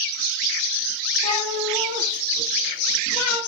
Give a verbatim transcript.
(no speech)